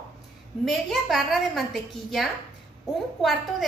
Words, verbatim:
media barra de mantequilla, un cuarto de